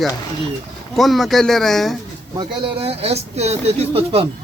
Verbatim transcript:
जी कौन मकई ले रहे हैं? मकई ले रहे हैं एस तैतीस पचपन।